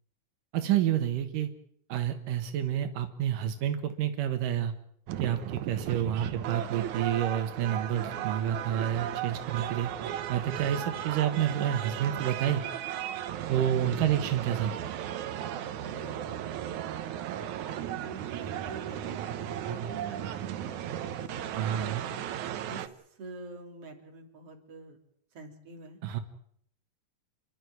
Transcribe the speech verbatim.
अच्छा ये बताइए कि अ, ऐसे में आपने हस्बैंड को अपने क्या बताया कि आपकी कैसे वहाँ पे बात हुई थी और उसने नंबर माँगा था चेंज करने के लिए कहा था, क्या ये सब चीज़ें आपने अपने हस्बैंड को बताई? तो उनका रिएक्शन कैसा था? हाँ, मैटर में बहुत सेंसिटिव है। हाँ,